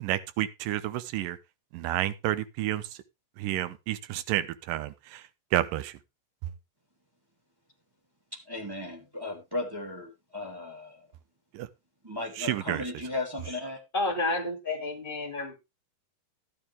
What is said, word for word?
next week, Tears of a Seer, nine thirty p.m. p.m. Eastern Standard Time. God bless you. Amen. Uh, brother uh, yeah. Mike, she was going to say did you have something to add? Oh, no, I just said amen. I'm